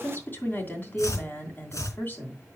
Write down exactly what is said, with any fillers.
difference between identity of man and of person.